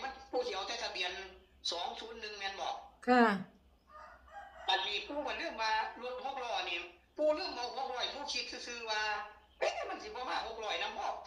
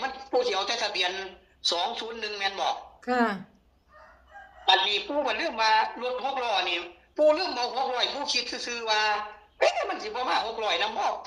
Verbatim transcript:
มันผู้ที่เอาแต่ทะเบียนสองศูนย์หนึ่งแม่นบอกค่ะบัดนี้ผู้มันเรื่องมารถหกล้อนี่ผู้เรื่องมองหกร้อยผู้คิดซื่อๆว่าเอ๊ะมันสิบ่มาหกร้อยนำบ่